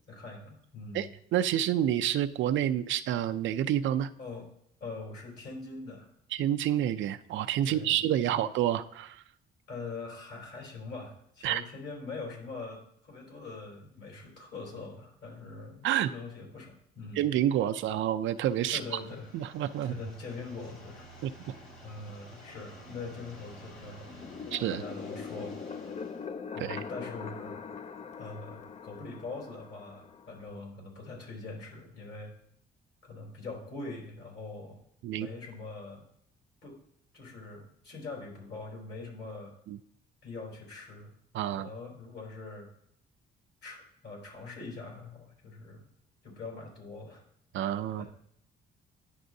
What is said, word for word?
再看一看。嗯，哎，那其实你是国内呃哪个地方呢？哦，呃，我是天津的。天津那边，哦，天津对。吃的也好多啊。呃，还还行吧。其实天津没有什么特别多的美食特色吧，但是吃的东西也不少。嗯，煎饼果子啊，我们特别喜欢。对对对，对对，煎饼果子。呃，是那煎饼果子确实大是，家都说过。嗯，对，但是呃，狗不理包子的话，反正可能不太推荐吃，因为可能比较贵，然后没明，什么不就是性价比不高，就没什么必要去吃。可啊，能如果是吃呃尝试一下还好，就是就不要买多了。啊，